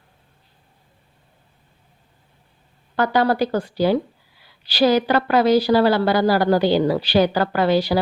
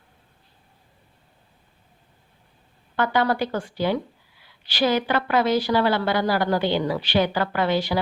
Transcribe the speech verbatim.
പത്താമത്തെ ക്വസ്റ്റ്യൻ, ക്ഷേത്രപ്രവേശന വിളംബരം നടന്നത് എന്ന്? ക്ഷേത്രപ്രവേശന